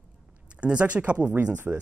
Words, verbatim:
And there's actually a couple of reasons for this.